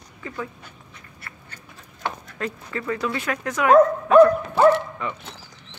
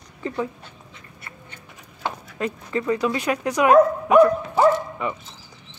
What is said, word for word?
Good boy. Hey, good boy. Don't be shy. It's alright. Oh.